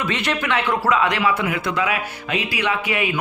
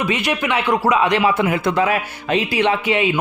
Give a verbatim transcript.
BJP ನಾಯಕರು ಕೂಡ ಅದೇ ಮಾತನ್ನು ಹೇಳ್ತಿದ್ದಾರೆ. ಐಟಿ ಇಲಾಖೆಯ